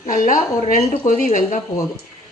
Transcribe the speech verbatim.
நல்லா ஒரு ரெண்டு கொதி வெந்தால் போதும்.